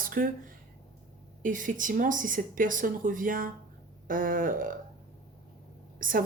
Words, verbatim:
Parce que, effectivement, si cette personne revient, euh, ça